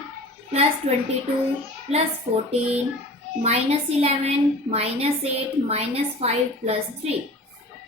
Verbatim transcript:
plus twenty-two plus fourteen minus eleven minus eight minus five plus three.